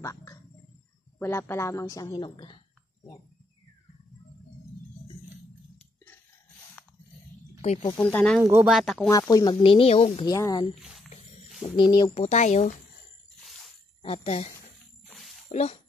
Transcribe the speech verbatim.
back. Wala pa lamang siyang hinog. Yan. Ako'y pupunta ng gubat. Ako nga po'y magniniyog. Yan. Magniniyog po tayo. At, uh, ulo.